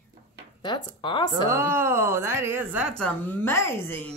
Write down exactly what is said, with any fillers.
That's awesome. Oh, that is, that's amazing.